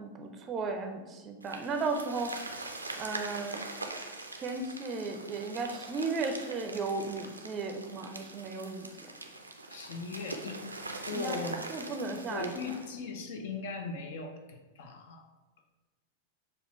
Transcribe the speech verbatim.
不错耶，很期待。那到时候，呃，天气也应该十一月是有雨季吗？还是没有雨季？十一月应该是不能下雨。雨季是应该没有的吧？